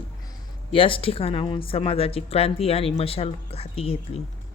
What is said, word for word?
याच ठिकाणाहून समाजाची क्रांती आणि मशाल हाती घेतली.